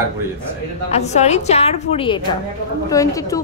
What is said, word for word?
আচ্ছা সরি চার ভরি এটা টোয়েন্টি টু